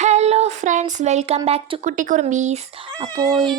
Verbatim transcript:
Hello friends, welcome back to കുട്ടി കുറുമ്പീസ്. അപ്പോൾ